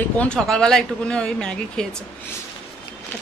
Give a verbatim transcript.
কোন সকালবেলা একটুকুনি ওই ম্যাগি খেয়েছে।